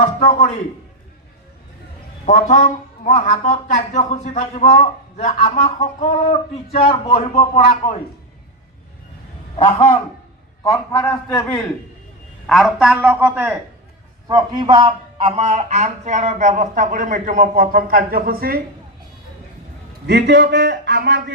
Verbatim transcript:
কষ্ট কৰি প্ৰথম মই হাতত কাৰ্যসূচী থাকিব যে আমাৰ সকলো টিচাৰ বহিব পৰাকৈ এখন কনফাৰেন্স টেবিল আৰু তাৰ লগতে চকী বা আমাৰ আন চেয়াৰৰ ব্যৱস্থা কৰিম। এইটো মোৰ প্ৰথম কাৰ্যসূচী। দ্বিতীয়তে আমাৰ